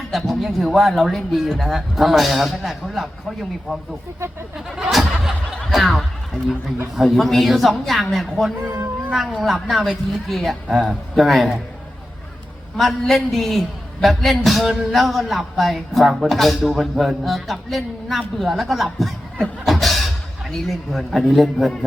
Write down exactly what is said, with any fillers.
แต่ผมยังถือว่าเราเล่นดีอยู่นะฮะทำไมครับขนาดเขาหลับเขายังมีความสุขอ้าวขยิมขยิมขยิมมันมีอยู่สองอย่างเนี่ยคนนั่งหลับหน้าเวทีลิเกอ่ะอ่ายังไงมันเล่นดีแบบเล่นเพลินแล้วก็หลับไปฟังเพลินดูเพลินเออกับเล่นหน้าเบื่อแล้วก็หลับอันนี้เล่นเพลินอันนี้เล่นเพลิน